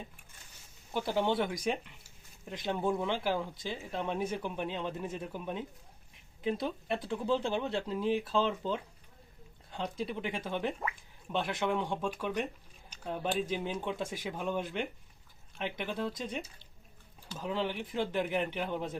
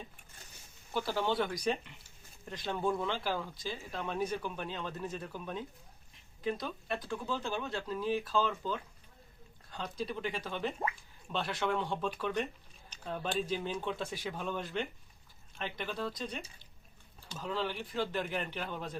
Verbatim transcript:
কতটা মজা হয়েছে এটা আসলে আমি বলবো না, কারণ হচ্ছে এটা আমার নিজের কোম্পানি, আমাদের নিজেদের কোম্পানি। কিন্তু এতটুকু বলতে পারবো যে আপনি নিয়ে খাওয়ার পর হাত চেটে পুটে খেতে হবে, বাসার সবাই মহব্বত করবে, বাড়ির যে মেন কর্তা আছে সে ভালোবাসবে। আরেকটা কথা হচ্ছে যে ভালো না লাগলে ফেরত দেওয়ার গ্যারান্টি রাখবার বাজারে।